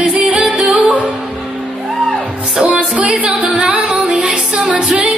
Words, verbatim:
easy to do. So I squeeze out the lime on the ice on my drink.